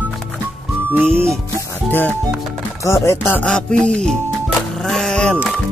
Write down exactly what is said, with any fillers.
Wih, ada kereta api. Keren.